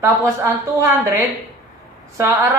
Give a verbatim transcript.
Tapos ang two hundred sa